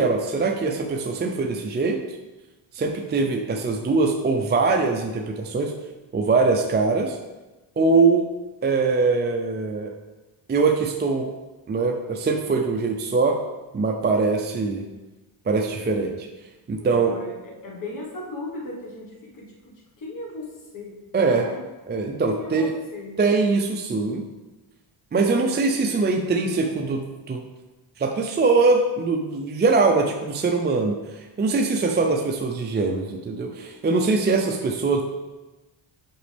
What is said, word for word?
ela, será que essa pessoa sempre foi desse jeito? Sempre teve essas duas ou várias interpretações, ou várias caras? Ou é, eu aqui estou, né, sempre foi de um jeito só, mas parece, parece diferente. Então... É, é bem essa dúvida que a gente fica, tipo, de quem é você? É, é então, tem, é tem isso sim, mas eu não sei se isso não é intrínseco do, do, da pessoa, do, do geral, né, tipo, do ser humano. Eu não sei se isso é só das pessoas de Gêmeos, entendeu? Eu não sei se essas pessoas